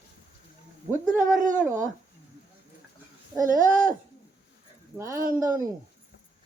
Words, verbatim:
ಬುದ್ಧಿನೇ ಬರ್ರಿ ನೋಡು ಏನೇ ನಾ ಅಂದವನಿ